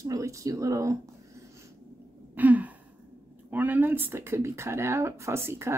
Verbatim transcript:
really cute little ornaments that could be cut out, fussy cut.